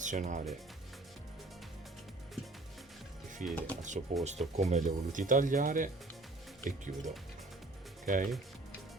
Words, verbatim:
nazionale i fili al suo posto come li ho voluti tagliare e chiudo. Ok,